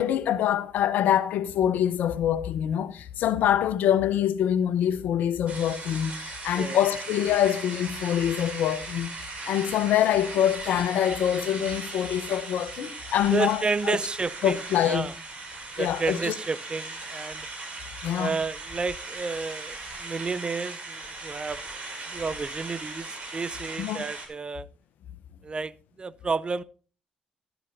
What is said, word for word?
already adopt, uh, adapted four days of working. You know, some part of Germany is doing only four days of working, and Australia is doing four days of working, and somewhere I heard Canada is also doing four days of working. I'm The not trend is uh, shifting. applying. Yeah, the Yeah, trend it's is just shifting, and yeah, uh, like uh, millionaires who have who are visionaries, they say that uh, like the problem